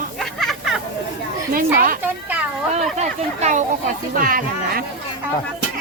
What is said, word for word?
แม่นบ่จนเก่าเออใส่จนเก่าก็ขอสิว่าน่ะนะ